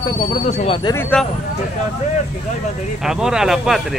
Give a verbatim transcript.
Comprando su banderita, amor a la patria.